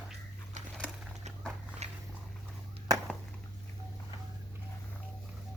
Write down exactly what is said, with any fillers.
(no speech)